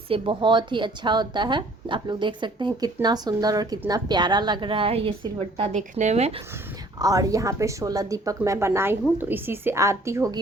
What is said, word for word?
इससे बहुत ही अच्छा होता है। आप लोग देख सकते हैं कितना सुंदर और कितना प्यारा लग रहा है ये सिलवट्टा देखने में। और यहाँ पे सोलह दीपक मैं बनाई हूँ, तो इसी से आरती होगी।